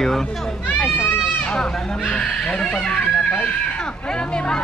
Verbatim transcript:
Ay, sorry. Ah, wala na rin. Meron pa rin pinapay? Ah, marami.